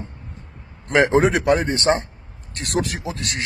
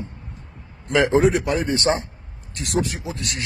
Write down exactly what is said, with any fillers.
Mais au lieu de parler de ça, tu sautes sur autre sujet.